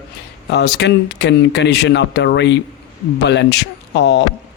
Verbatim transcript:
uh, skin condition after rebalance or